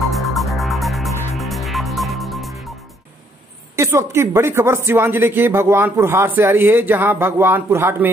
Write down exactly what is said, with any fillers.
इस वक्त की बड़ी खबर सीवान जिले के भगवानपुर हाट से आ रही है, जहां भगवानपुर हाट में